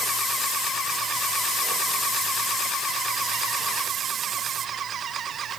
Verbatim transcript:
(no speech)